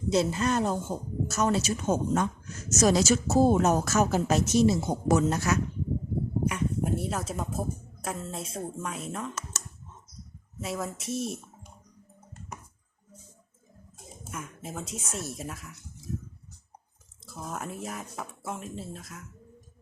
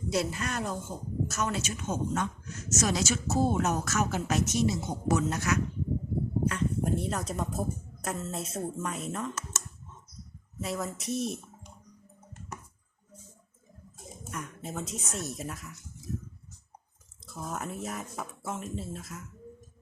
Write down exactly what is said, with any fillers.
เด่นห้าเราหกเข้าในชุดหกเนาะส่วนในชุดคู่เราเข้ากันไปที่หนึ่งหกบนนะคะอ่ะวันนี้เราจะมาพบกันในสูตรใหม่เนาะในวันที่อ่ะในวันที่สี่กันนะคะขออนุญาตปรับกล้องนิดนึงนะคะ